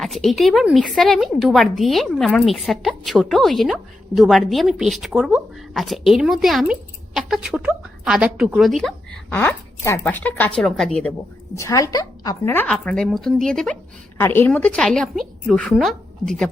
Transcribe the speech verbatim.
আচ্ছা, এইটা এবার মিক্সারে আমি দুবার দিয়ে, আমার মিক্সারটা ছোট ওই জন্য দুবার দিয়ে আমি পেস্ট করব। আচ্ছা, এর মধ্যে আমি একটা ছোট আদার টুকরো দিলাম আর চার পাঁচটা কাঁচা লঙ্কা দিয়ে দেবো। ঝালটা আপনারা আপনাদের মতন দিয়ে দেবেন। আর এর মধ্যে চাইলে আপনি রসুনও দিতে